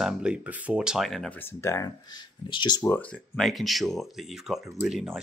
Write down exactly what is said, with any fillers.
assembly before tightening everything down, and it's just worth it, making sure that you've got a really nice